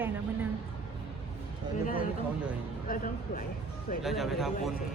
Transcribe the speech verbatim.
แต่งน้ำมันนึงเราจะไปทำบุญ